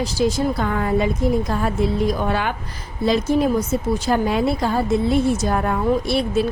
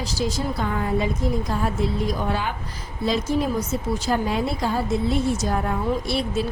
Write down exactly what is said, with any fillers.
Station कहाँ? लड़की ने कहा दिल्ली। और आप? लड़की ने मुझसे पूछा। मैंने कहा दिल्ली ही जा रहा हूँ। एक दिन